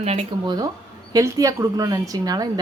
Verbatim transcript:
நினைக்கும் போதும் ஹெல்த்தியாக கொடுக்கணும்னு நினச்சிங்கனாலும் இந்த